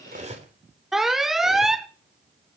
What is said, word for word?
(no speech)